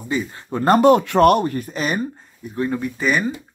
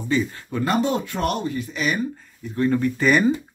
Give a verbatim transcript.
this. So number of trough, which is n, is going to be ten.